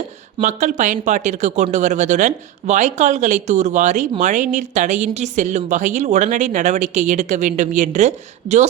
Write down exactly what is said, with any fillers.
மக்கள் பயன்பாட்டிற்கு கொண்டு வருவதுடன் வாய்க்கால்களை தூர்வாரி மழைநீர் தடையின்றி செல்லும் வகையில் உடனடி நடவடிக்கை எடுக்க வேண்டும் என்று ஜோஸ்